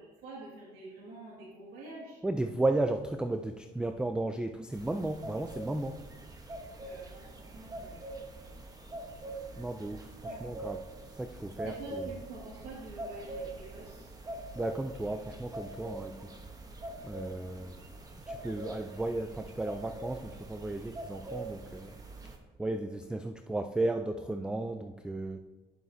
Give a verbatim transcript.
Parfois, de faire des, vraiment des gros voyages. Ouais, des voyages, genre truc en mode de, tu te mets un peu en danger et tout, c'est maman. Vraiment, c'est maman. Non, de ouf. Franchement, grave. C'est ça qu'il faut faire. Et toi, tu ne proposes pas de voyager avec les gosses? Bah, comme toi, franchement, comme toi. Hein, écoute. Euh, tu peux aller voyager, enfin, tu peux aller en vacances, mais tu peux pas voyager avec tes enfants. Donc, euh, ouais, il y a des destinations que tu pourras faire, d'autres non. Donc, euh,